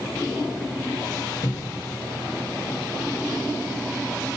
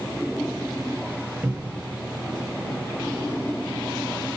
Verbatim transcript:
(no speech)